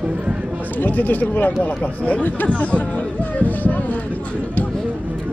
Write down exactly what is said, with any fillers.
어쨌든 좀 뭐랄까 할까.